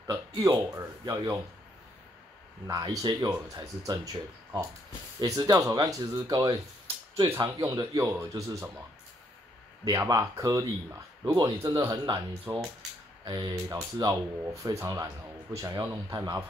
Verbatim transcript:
的诱饵要用哪一些诱饵才是正确的？哦，野池钓手竿其实各位最常用的诱饵就是什么？俩吧，颗粒嘛。如果你真的很懒，你说，哎、欸，老师啊，我非常懒哦，我不想要弄太麻烦，